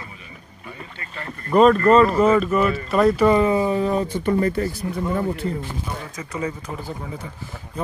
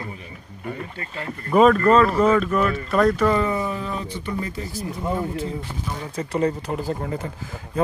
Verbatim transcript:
good good good good तलाई तो चुतुल में तो एक समझ में ना वो थी हम लोग चुतुल ही थोड़ा सा घंटे थे